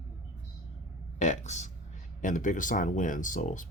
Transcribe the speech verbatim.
X. And the bigger sign wins, so